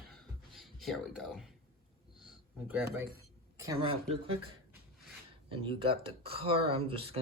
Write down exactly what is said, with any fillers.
Here we go. Let me grab my camera out real quick. And you got the car. I'm just gonna